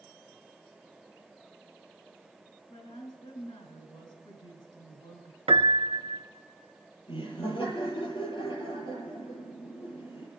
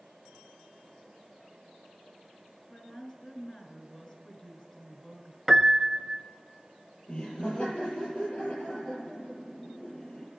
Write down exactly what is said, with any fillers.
My last good matter was produced in the book.